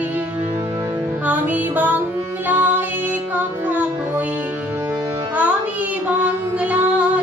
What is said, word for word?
আমি বাংলায় কথা কই, আমি বাংলা